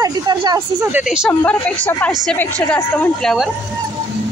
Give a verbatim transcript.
साठी तर जास्तच होते ते, शंभर पेक्षा पाचशे पेक्षा जास्त म्हटल्यावर